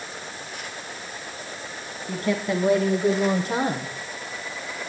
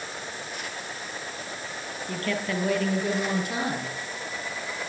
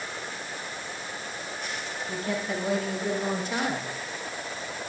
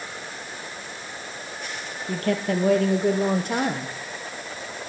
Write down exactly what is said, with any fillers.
We kept them waiting a good long time.